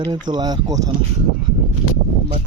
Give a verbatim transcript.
Itu lah kota na.